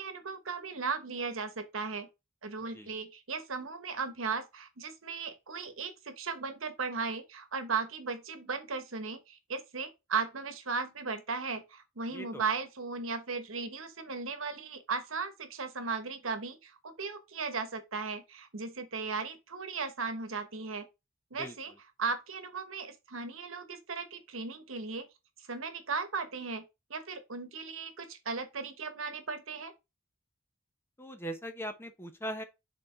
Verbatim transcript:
अनुभव का भी लाभ लिया जा सकता है। रोल जी। प्ले या समूह में अभ्यास जिसमें कोई एक शिक्षक बनकर पढ़ाए और बाकी बच्चे बनकर सुने, इससे आत्मविश्वास भी बढ़ता है। वहीं ये तो है। मोबाइल फोन या फिर रेडियो से मिलने वाली आसान शिक्षा सामग्री का भी उपयोग किया जा सकता है, जिससे तैयारी थोड़ी आसान हो जाती है। वैसे बिल्कुल। आपके अनुभव में स्थानीय लोग इस तरह की ट्रेनिंग के लिए समय निकाल पाते हैं या फिर उनके लिए कुछ अलग तरीके अपनाने पड़ते हैं? तो जैसा कि आपने पूछा है,